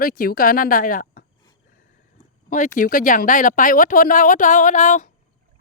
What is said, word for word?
ด้วยจิ๋วกับนั่นได้ละโอ้ยจิ๋วกับอย่างได้ละไปอดทนเอาอดเอาอดเอา